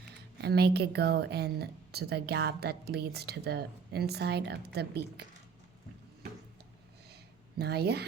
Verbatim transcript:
and make it go into the gap that leads to the inside of the beak. Now you